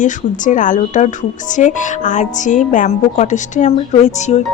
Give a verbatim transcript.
সূর্যের আলোটা ঢুকছে। আর যে ব্যাম্বো কটেজটায় আমরা রয়েছি ওই